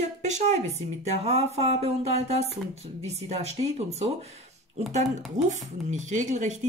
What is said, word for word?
Bescheid, wie sie mit der Haarfarbe und all das und wie sie da steht und so. Und dann rufen mich regelrecht die